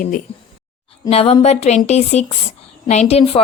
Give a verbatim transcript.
November twenty six nineteen